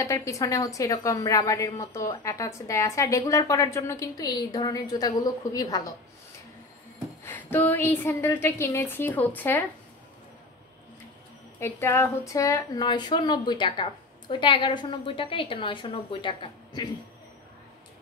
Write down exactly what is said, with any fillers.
জুতাটার পিছনে হচ্ছে এরকম রাবারের মতো অ্যাটাচ দেয়া আছে। আর রেগুলার পরার জন্য কিন্তু এই ধরনের জুতাগুলো খুবই ভালো। তো এই স্যান্ডেলটা কিনেছি হচ্ছে, এটা হচ্ছে নয়শো নব্বই টাকা, ওইটা এগারোশো নব্বই টাকা, এটা নয়শো নব্বই টাকা।